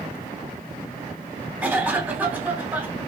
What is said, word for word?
(no speech)